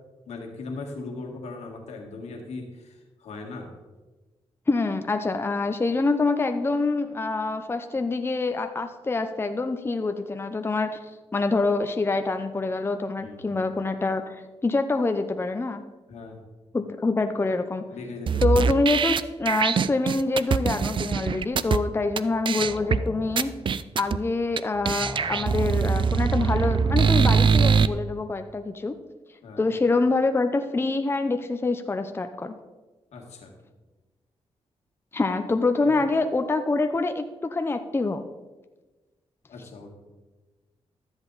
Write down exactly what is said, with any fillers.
মানে কিরকম শুরু করবো, কারণ আমার তো একদমই আর কি হয় না। হুম, আচ্ছা, আহ, সেই জন্য তোমাকে একদম ফার্স্টের দিকে আ- আস্তে আস্তে একদম ধীর গতিতে, নয়তো তোমার মানে ধরো শিরায় টান পড়ে গেল তোমার, হুম, কিংবা কোনো একটা কিছু একটা হয়ে যেতে পারে না, হ্যাঁ, হুট- হুটহাট করে এরকম। লেগে যেতে তো পারে। তুমি যেহেতু সুইমিং যেহেতু জানো তুমি অলরেডি, তো তাই জন্য আমি বলবো যে তুমি আগে আহ, আমাদের আহ, কোনো একটা ভালো, মানে তুমি বাড়িতেই, আমি বলে দেবো কয়েকটা কিছু, তো হ্যাঁ, সেরকম ভাবে কয়েকটা ফ্রি হ্যান্ড এক্সারসাইজ করা স্টার্ট করো। আচ্ছা, হ্যাঁ, তো প্রথমে এবার, আগে ওটা করে করে একটুখানি অ্যাক্টিভ হও। আচ্ছা,